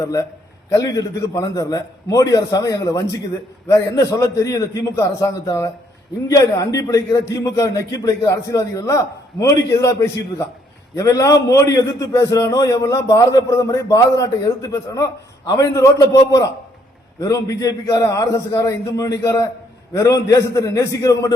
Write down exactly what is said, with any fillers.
தரல, கல்வி திட்டத்துக்கு பணம் தரல, மோடி அரசாங்கம் எங்களை வஞ்சிக்குது. வேற என்ன சொல்ல தெரியும் இந்த திமுக அரசாங்கத்தால? இங்க அண்டி பிழைக்கிற திமுக நக்கி பிழைக்கிற அரசியல்வாதிகள் எல்லாம் மோடிக்கு எதிராக பேசிட்டு இருக்கான். எவெல்லாம் மோடி எதிர்த்து பேசுறானோ, எவெல்லாம் பாரத பிரதமரை பாரத நாட்டை எதிர்த்து பேசுறானோ அவன் இந்த ரோட்ல போக போறான். வெறும் பிஜேபி காரன், ஆர் எஸ் எஸ் காரன், இந்து முன்னணிக்காரன், வெறும் தேசத்தை நேசிக்கிறவங்க மட்டும்